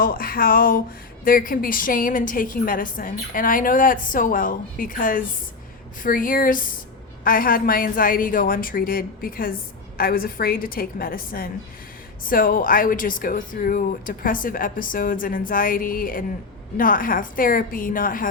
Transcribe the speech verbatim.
how there can be shame in taking medicine. And I know that so well because for years I had my anxiety go untreated because I was afraid to take medicine. So I would just go through depressive episodes and anxiety and not have therapy, not have